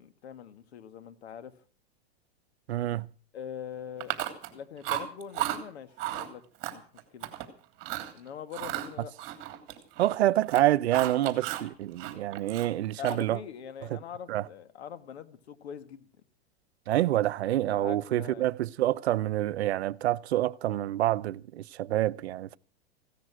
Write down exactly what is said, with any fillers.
تعمل مصيبه زي ما انت عارف. امم آه لكن البنات جوه المدينه ماشي، اقول لك مش مشكله، انما بره المدينه لا. بس هو خلي بالك عادي يعني، هما بس ال- ال- يعني ايه اللي شاب يعني اللي هو في يعني واخد انا اعرف فكرة. اعرف بنات بتسوق كويس جدا. ايوه ده حقيقة، بالعكس وفي في ده. بقى بتسوق اكتر من ال... يعني بتعرف تسوق اكتر من بعض ال- الشباب يعني.